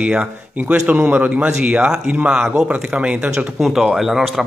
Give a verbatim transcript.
In questo numero di magia il mago praticamente a un certo punto è la nostra